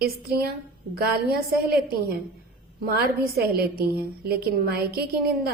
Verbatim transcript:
स्त्रियां गालियां सह लेती हैं, मार भी सह लेती हैं, लेकिन मायके की निंदा